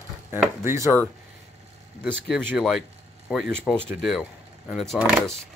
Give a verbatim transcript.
And these are, this gives you like what you're supposed to do. And it's on this